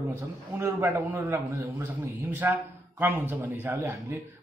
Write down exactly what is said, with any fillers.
छन् उनीहरूबाट उनीहरूलाई हुन हुन सक्ने हिंसा कम हुन्छ भन्ने हिसाबले हामीले